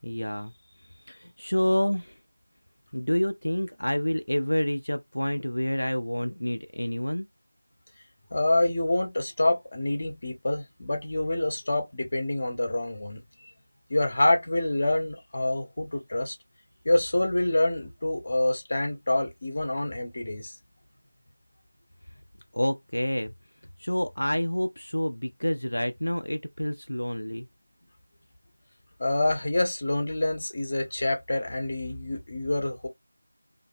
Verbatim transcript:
Yeah. So, do you think I will ever reach a point where I won't need anyone? Uh, you won't stop needing people, but you will stop depending on the wrong ones. Your heart will learn uh, who to trust. Your soul will learn to uh, stand tall even on empty days. Okay. So, I hope so because right now it feels lonely. Uh, yes, loneliness is a chapter, and you you are hooked.